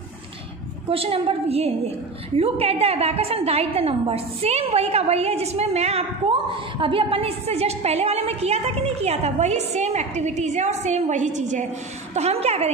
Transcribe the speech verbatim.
Question number ये ये look at the abacus and right the number. Same वही का वही है जिसमें मैं आपको अभी अपन ने इससे जस्ट पहले वाले में किया था कि नहीं किया था, वही सेम एक्टिविटीज़ है और सेम वही चीज़ है। तो हम क्या करेंगे,